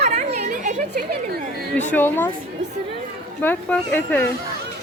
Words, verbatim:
Anne, Efe çek elini. Bir şey olmaz. Isırır. Bak bak Efe.